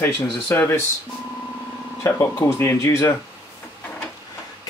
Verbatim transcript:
As a service, chatbot calls the end user,